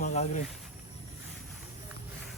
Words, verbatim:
Mga kagre.